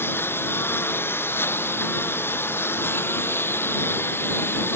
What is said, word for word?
(no speech)